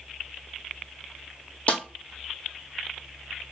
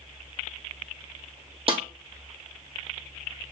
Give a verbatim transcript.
(no speech)